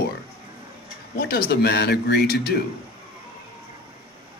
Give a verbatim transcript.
What does the man agree to do?